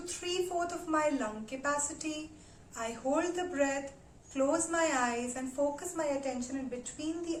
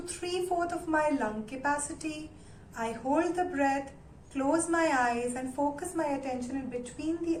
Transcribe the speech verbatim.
three-fourths of my lung capacity. I hold the breath, close my eyes and focus my attention in between the